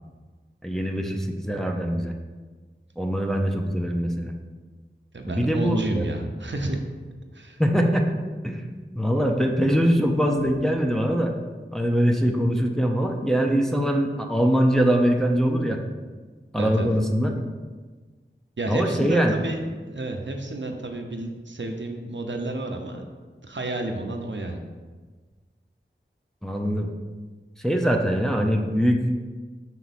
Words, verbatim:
Yeni nesil sekizler harbiden güzel. Onları ben de çok severim mesela. Ya ben bir de bu ya. Valla Pe Peugeot'cu çok fazla denk gelmedi bana da. Hani böyle şey konuşurken falan. Genelde insanların Almancı ya da Amerikancı olur ya. Evet, araba evet. konusunda. Ya ama şey yani. Tabii, evet, hepsinden tabii bir sevdiğim modeller var ama hayalim olan o yani. Anladım. Şey zaten ya hani büyük